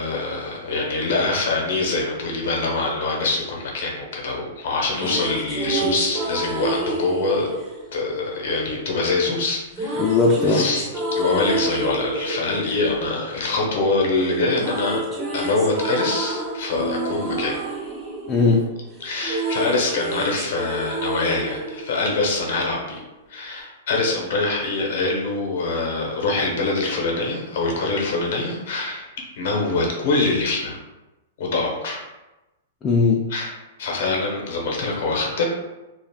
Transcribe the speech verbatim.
يعني لقى في عينيه زي ما تقولي بقى، اللي هو اللي هو نفسه يكون مكانه كده. وما هو عشان توصل لزوس لازم يبقى عنده قوة ت- يعني تبقى زي زوس، بالظبط اه. يبقى ملك زيه على الأقل. فقال لي أنا الخطوة اللي جاية إن أنا أموت أرس فأكون مكانه. أمم. فأرس كان عارف آه، نواياه يعني، فقال بس أنا هلعب بيه. أرس قام رايح إيه، قال له آه، روح البلد الفلانية أو القرية الفلانية، موت كل اللي فيها، وده أمر. أمم. ففعلا زي ما قلت لك هو خد